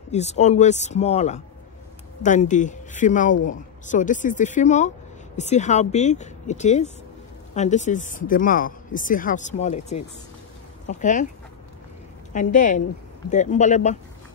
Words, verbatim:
is always smaller than the female one. So this is the female. You see how big it is, and this is the male. You see how small it is. Okay, and then the mboleba